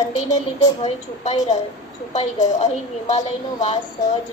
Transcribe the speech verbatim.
ઠંડીને લીધે ભય છુપાઈ રહ્યો છુપાઈ ગયો. અહીં હિમાલયનો વાસ સહજ